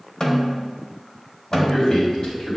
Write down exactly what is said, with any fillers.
On your feet, take your